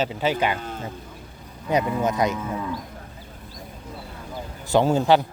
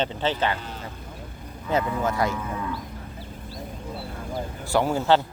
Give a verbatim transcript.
เป็นไทยกลางนะครับแม่เป็นงัวไทยสองหมื่นพัน